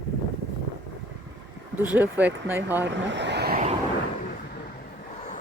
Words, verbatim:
Дуже ефектно і гарно.